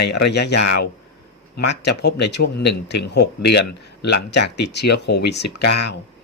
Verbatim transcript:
ในระยะยาวมักจะพบในช่วง หนึ่งถึงหก เดือนหลังจากติดเชื้อโควิด สิบเก้า